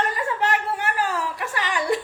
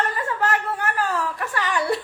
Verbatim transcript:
na sa bagong ano, kasal.